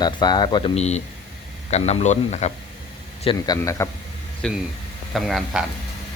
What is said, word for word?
ดาดฟ้าก็จะมีกันน้ำล้นนะครับเช่นกันนะครับซึ่งทำงานผ่าน